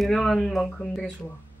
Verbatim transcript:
유명한 만큼 되게 좋아.